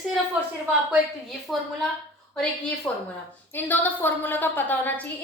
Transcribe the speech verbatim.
सिर्फ और सिर्फ आपको एक ये फॉर्मूला और एक ये फॉर्मूला, इन दोनों फॉर्मूला का पता होना चाहिए।